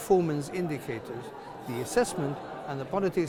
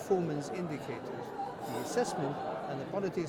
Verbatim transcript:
performance indicators, the assessment and the politics